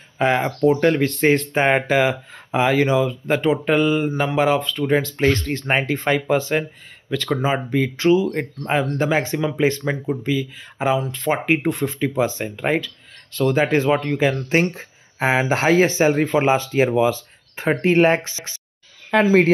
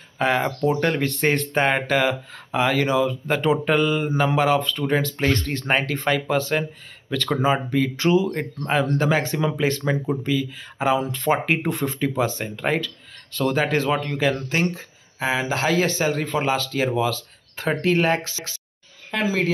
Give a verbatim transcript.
uh, a portal which says that uh, uh, you know the total number of students placed is ninety-five percent, which could not be true. It um, the maximum placement could be around forty to fifty percent, right? So that is what you can think. And the highest salary for last year was thirty lakhs, and median